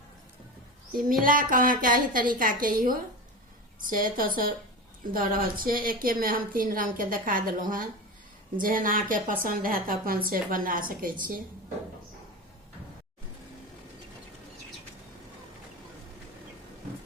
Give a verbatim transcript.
ई मिला के अहाँ के एही तरीका के इहो से एतऽ से द रहल छियै। एके में हम तीन रंग के देखा देलहुँ हैं, जेहन अहाँ के पसंद है तो अपन से बना सकै छियै।